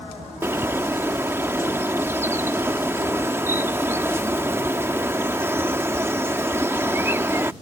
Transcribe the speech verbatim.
(no speech)